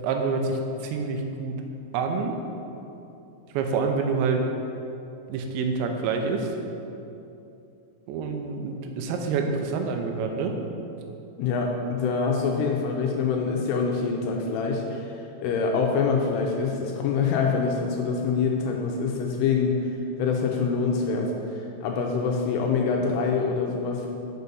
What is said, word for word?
Das andere hört sich ziemlich gut an. Ich meine, vor allem, wenn du halt nicht jeden Tag Fleisch isst. Und es hat sich halt interessant angehört, ne? Ja, da hast du auf jeden Fall recht. Man isst ja auch nicht jeden Tag Fleisch. Äh, auch wenn man Fleisch isst. Es kommt einfach nicht dazu, dass man jeden Tag was isst. Deswegen wäre das halt schon lohnenswert. Aber sowas wie Omega drei oder sowas